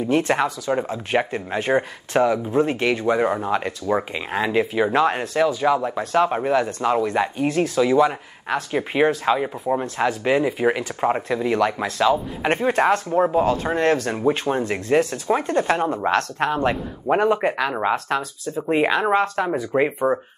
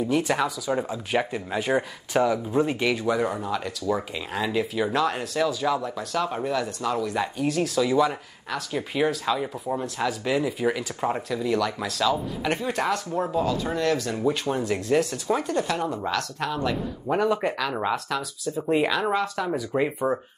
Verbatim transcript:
You need to have some sort of objective measure to really gauge whether or not it's working. And if you're not in a sales job like myself, I realize it's not always that easy. So you want to ask your peers how your performance has been if you're into productivity like myself. And if you were to ask more about alternatives and which ones exist, it's going to depend on the racetam. Like when I look at Aniracetam specifically, Aniracetam is great for